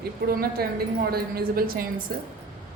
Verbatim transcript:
ఇప్పుడున్న trending model invisible chains